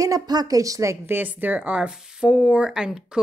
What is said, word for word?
In a package like this, there are four and